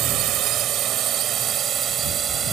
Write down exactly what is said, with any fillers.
(no speech)